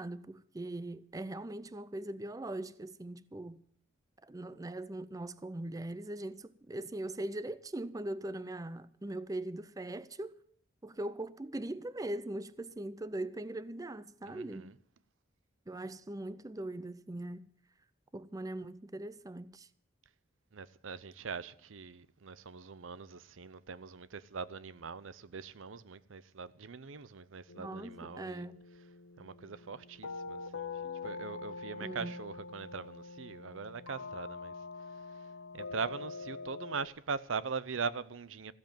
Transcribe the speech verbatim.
porque é realmente uma coisa biológica, assim, tipo, no- né, as mu- nós como mulheres, a gente, su- assim, eu sei direitinho quando eu tô na minha, no meu período fértil, porque o corpo grita mesmo, tipo assim, tô doido pra engravidar, sabe? Uhum. Eu acho isso muito doido, assim, é. O corpo humano é muito interessante. Nessa- A gente acha que nós somos humanos assim, não temos muito esse lado animal, né? Subestimamos muito nesse lado, diminuímos muito nesse lado Nossa, animal e é. é uma coisa fortíssima, assim. de- tipo, eu, eu via minha Sim. cachorra quando entrava no cio, agora ela é castrada, mas entrava no cio, todo macho que passava, ela virava a bundinha